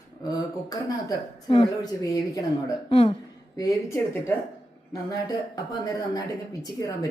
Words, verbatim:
കുക്കറിനകത്ത് വെള്ളം ഒഴിച്ച് വേവിക്കണം അങ്ങോട്ട്. വേവിച്ചെടുത്തിട്ട് നന്നായിട്ട് അപ്പം അന്നേരം നന്നായിട്ട് ഇങ്ങനെ പിച്ചി കീറാൻ പറ്റും.